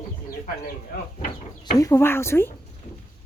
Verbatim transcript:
สี่พันหนึ่งเอ้าซุยผู้บ่าวซุย